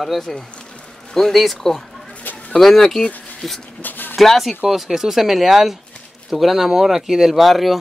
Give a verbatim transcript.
Parece un disco. Lo ven aquí, clásicos, Jesús M. Leal, Tu Gran Amor, aquí del barrio.